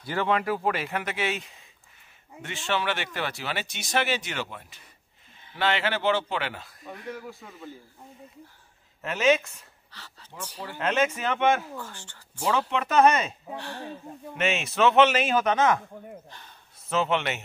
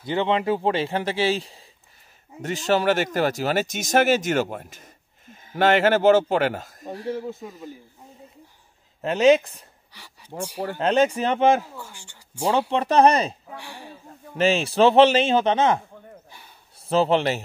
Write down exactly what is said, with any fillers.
Zero পয়েন্টের উপরে এখান থেকে এই দৃশ্য আমরা দেখতে পাচ্ছি, মানে চিসাঙের জিরো পয়েন্ট। না এখানে বরফ পড়ে না। एलेक्स एलेक्स यहाँ पर बर्फ पड़ता है? नहीं, स्नोफॉल नहीं होता ना, स्नोफॉल नहीं।